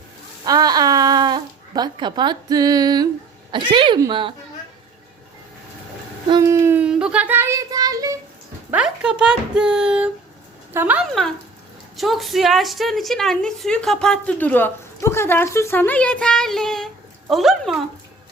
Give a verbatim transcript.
Aa, bak kapattım. Açayım mı? Hmm, bu kadar yeterli. Bak kapattım. Tamam mı? Çok suyu açtığın için anne suyu kapattı Duru. Bu kadar su sana yeterli. Olur mu?